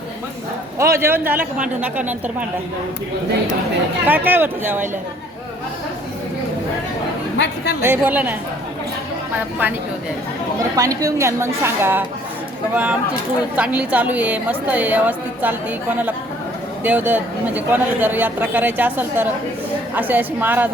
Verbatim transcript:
हो जेवण झालं का? मांडू नका, नंतर मांडा. काय काय होतं जेवायला? नाही बोला ना. मला पाणी पिऊ द्या. बरं पाणी पिऊन घ्या मग सांगा बाबा आमची टूर चांगली चालू आहे, मस्त आहे, व्यवस्थित चालते. कोणाला देवद म्हणजे कोणाला जर यात्रा करायची असेल तर असे असे महाराज